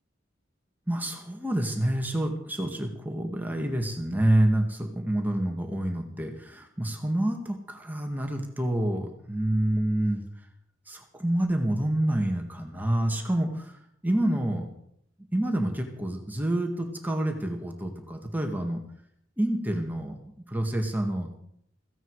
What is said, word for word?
ま、そうですね。小小中高ぐらいですね。なんかそこ戻るのが多いのって。ま、その後からなると、うーん、そこまで戻んないのかな。しかも、今の今でも結構ずずーっと使われてる音とか、例えばあの、インテルのプロセッサーの